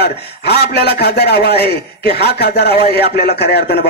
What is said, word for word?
हा आपल्याला खासदार हवा आहे की हा खासदार हवा आहे हे आपल्याला खऱ्या अर्थानं